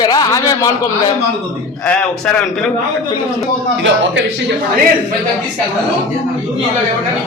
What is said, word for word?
ఆమె మానుకోండి ఒకసారి ఒక విషయం చెప్పండి.